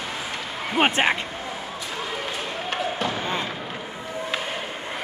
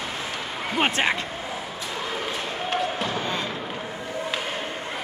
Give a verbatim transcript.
Come on, Zach.